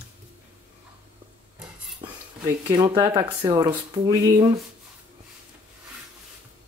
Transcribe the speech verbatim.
vykynuté, tak si ho rozpůlím.